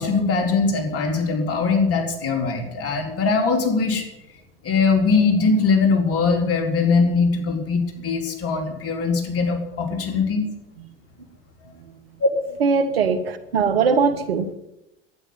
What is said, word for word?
to do pageants and finds it empowering, that's their right. And but I also wish uh, we didn't live in a world where women need to compete based on appearance to get op- opportunities. Fair take. Uh, what about you?